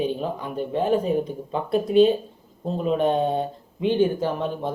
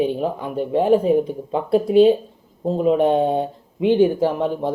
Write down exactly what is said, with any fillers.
செய்கிறீங்களோ அந்த வேலை செய்கிறதுக்கு பக்கத்துலேயே உங்களோட வீடு இருக்கிற மாதிரி